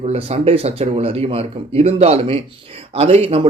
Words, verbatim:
உள்ள சண்டை சச்சரவுகள் அதிகமாக இருக்கும். இருந்தாலுமே அதை நம்முடைய